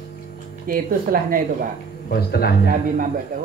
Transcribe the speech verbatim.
Yaitu setelahnya itu Pak. Oh setelahnya. Nabi mabadahu